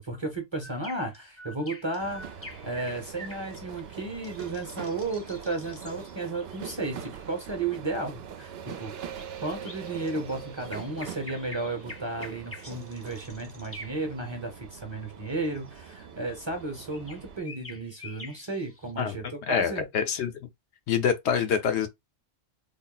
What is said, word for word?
Porque eu fico pensando, ah, eu vou botar é, cem reais em um aqui, duzentos na outra, trezentos na outra, quinhentos na outra, não sei. Tipo, qual seria o ideal? Tipo, quanto de dinheiro eu boto em cada uma? Seria melhor eu botar ali no fundo do investimento mais dinheiro, na renda fixa menos dinheiro? É, sabe, eu sou muito perdido nisso, eu não sei como Ah, agir. Eu tô quase... é, esse de detalhes, detalhes